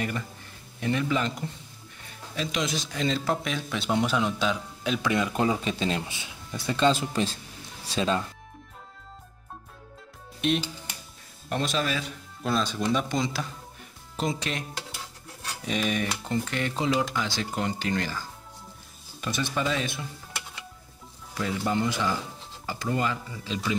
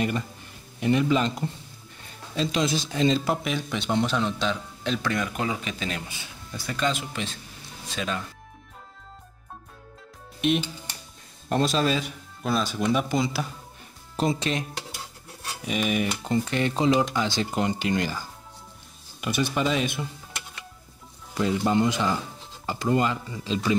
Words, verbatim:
negra en el blanco. Entonces en el papel pues vamos a anotar el primer color que tenemos. En este caso pues será, y vamos a ver con la segunda punta con qué eh, con qué color hace continuidad. Entonces para eso pues vamos a, a probar el primer